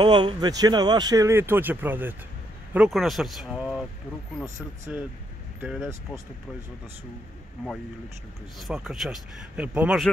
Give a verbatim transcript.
Ova većina vaše ili tuđe prodajete? Ruku na srce? A, ruku na srce, devedeset posto proizvoda su moji lični proizvodi. Svaka čast. Pomaže